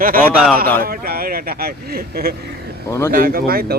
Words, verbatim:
Ô trời ơi trời. Trời ơi trời. Ủa nói chuyện không.